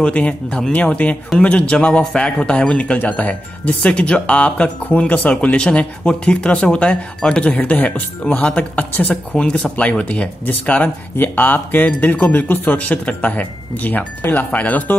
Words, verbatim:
होती हैं, धमनियां होती हैं, उनमें जो जमा हुआ फैट होता है वो निकल जाता है, जिससे कि जो आपका खून का सर्कुलेशन है वो ठीक तरह से होता है और जो हृदय है उस वहां तक अच्छे से खून की सप्लाई होती है, जिस कारण ये आपके दिल को बिल्कुल सुरक्षित रखता है। जी हाँ, अगला फायदा दोस्तों